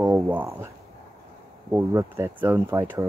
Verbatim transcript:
for a while. We'll rip that zone fighter